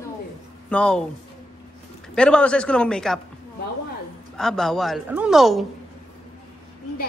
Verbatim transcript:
No. No. Pero bawal sa school mag-makeup? Bawal. Ah, bawal. Anong no? Hindi.